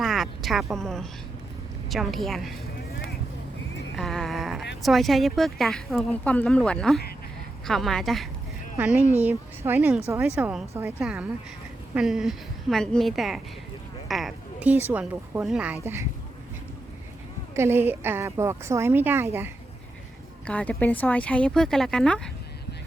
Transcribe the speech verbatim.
ตลาดชาวประมงจอมเทียนซอยชัยพฤกษ์จ้ะของป้อมตำรวจเนาะเข้ามาจ้ะมันไม่มีซอยหนึ่งซอยสองซอยสามมันมันมีแต่ที่ส่วนบุคคลหลายจ้ะก็เลยบอกซอยไม่ได้จ้ะก็จะเป็นซอยชัยพฤกษ์กันละกันเนาะ